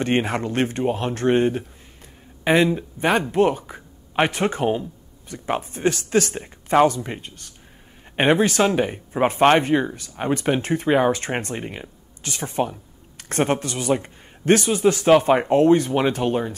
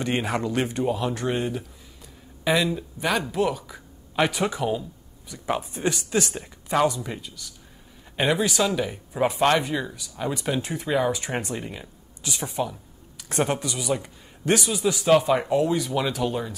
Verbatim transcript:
and How to Live to one hundred. And that book I took home. It was like about this, this thick, a thousand pages. And every Sunday for about five years, I would spend two, three hours translating it just for fun. Because I thought this was like, this was the stuff I always wanted to learn